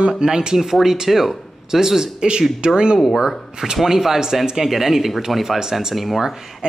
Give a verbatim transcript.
nineteen forty-two. So this was issued during the war for twenty-five cents. Can't get anything for twenty-five cents anymore. And